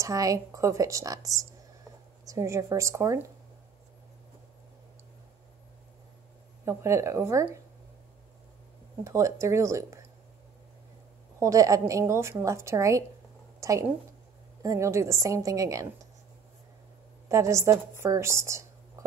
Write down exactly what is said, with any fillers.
tie clove-hitch knots. So here's your first cord. You'll put it over and pull it through the loop. Hold it at an angle from left to right, tighten, and then you'll do the same thing again. That is the first